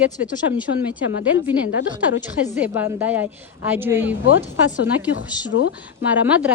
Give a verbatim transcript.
цветоша нишон метия модель бинен да духтаро чхе зебанда аҷоибот фасонаки хушрӯ марамад